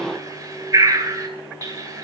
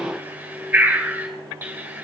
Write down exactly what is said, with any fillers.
(no speech)